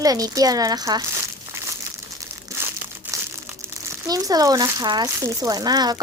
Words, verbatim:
เหลือนิดเดียวแล้วนะคะนิ่มสโลว์นะคะสีสวยมากแล้วก็